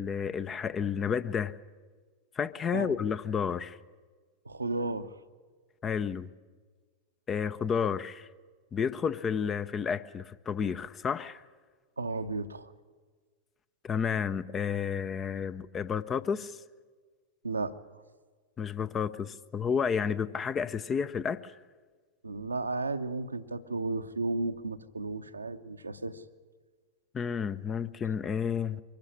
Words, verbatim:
ال- الح... النبات ده فاكهة ولا خضار؟ خضار. حلو. آه خضار. بيدخل في ال... في الأكل في الطبيخ صح؟ اه بيدخل. تمام. آه ب- بطاطس؟ لا. مش بطاطس. طب هو يعني بيبقى حاجة أساسية في الأكل؟ لا عادي، ممكن تاكله في يوم، ممكن ما تاكلوش عادي، مش اساسي. مم. ممكن إيه؟